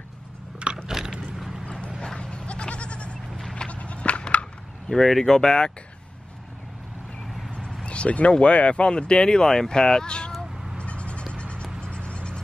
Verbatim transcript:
You ready to go back? She's like, no way, I found the dandelion patch.